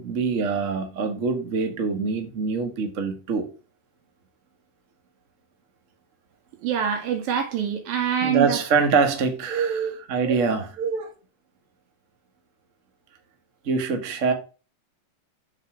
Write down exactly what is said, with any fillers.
Be uh, a good way to meet new people too. Yeah, exactly. And That's fantastic idea. You should share.